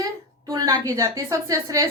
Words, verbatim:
तुलना की जाती है। सबसे श्रेष्ठ